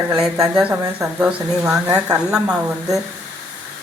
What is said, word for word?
தஞ்சா சமையல் சந்தோஷினி வாங்க கடலை மாவு வந்து